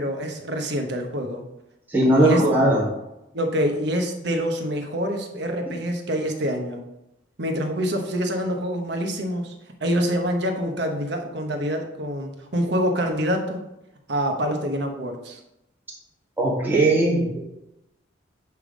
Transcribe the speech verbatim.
pero es reciente el juego. Sí, no lo Y he es, jugado. ok, y es de los mejores R P Gs que hay este año. Mientras Ubisoft sigue sacando juegos malísimos, ellos se van ya con, candida- con, candidat- con un juego candidato a palos de Game Awards. Ok.